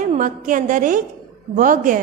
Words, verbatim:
मग के अंदर एक बग है।